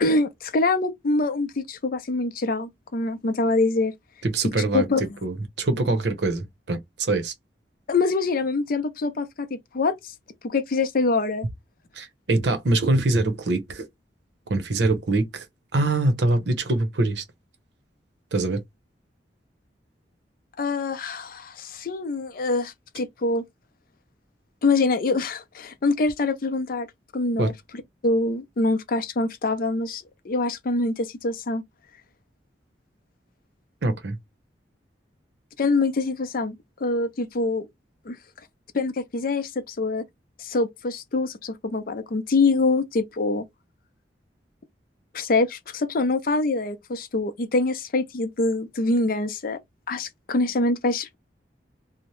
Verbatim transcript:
Se calhar uma, uma, um pedido de desculpa assim muito geral, como, como eu estava a dizer. Tipo, super vago, Desculpa. tipo, desculpa qualquer coisa. Pronto, só isso. Mas imagina, ao mesmo tempo a pessoa pode ficar tipo, what? Tipo, o que é que fizeste agora? E tá, mas quando fizer o clique, quando fizer o clique, ah, estava a pedir desculpa por isto. Estás a ver? Ah, sim, ah, tipo, imagina, eu não te quero estar a perguntar pormenores, Claro. porque tu não ficaste confortável, mas eu acho que depende muito da situação. Ok. Depende muito da situação. Ah, tipo, depende do que é que fizeste, se a pessoa soube que foste tu, se a pessoa ficou magoada contigo, tipo, percebes? Porque se a pessoa não faz ideia que foste tu e tem esse feitio de, de vingança, acho que honestamente vais